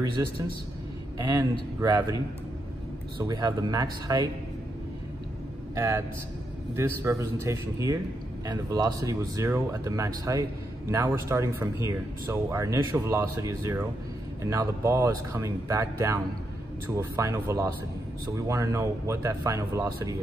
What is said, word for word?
resistance and gravity. So we have the max height at this representation here, and the velocity was zero at the max height. Now we're starting from here. So our initial velocity is zero, and now the ball is coming back down to a final velocity. So we want to know what that final velocity is.